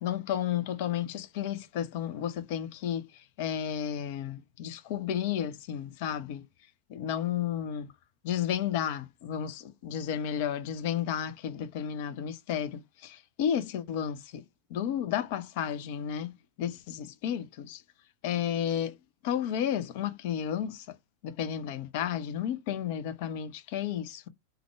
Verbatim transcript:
não estão totalmente explícitas, então você tem que é, descobrir, assim, sabe? Não desvendar, vamos dizer melhor, desvendar aquele determinado mistério. E esse lance do, da passagem, né, desses espíritos, é, talvez uma criança, dependendo da idade, não entenda exatamente o que é isso.